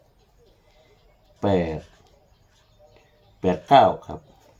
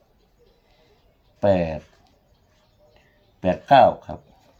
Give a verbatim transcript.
แปดแปดเก้าครับ